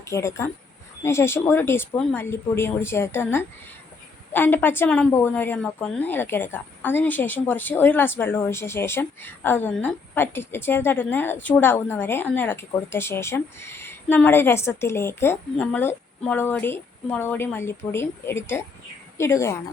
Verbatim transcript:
എടുക്കാം. അതിനുശേഷം ഒരു ടീസ്പൂൺ മല്ലിപ്പൊടിയും കൂടി ചേർത്ത് ഒന്ന് അതിൻ്റെ പച്ചമണം പോകുന്നവരെ നമുക്കൊന്ന് ഇളക്കിയെടുക്കാം. അതിനുശേഷം കുറച്ച് ഒരു ഗ്ലാസ് വെള്ളം ഒഴിച്ച ശേഷം അതൊന്ന് പറ്റി ചെറുതായിട്ടൊന്ന് ചൂടാവുന്നവരെ ഒന്ന് ഇളക്കി കൊടുത്ത ശേഷം നമ്മുടെ രസത്തിലേക്ക് നമ്മൾ മുളക് പൊടി മുളക് പൊടി മല്ലിപ്പൊടിയും എടുത്ത് ഇടുകയാണ്.